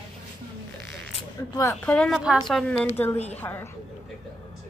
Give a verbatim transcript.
But put in the password and then delete her.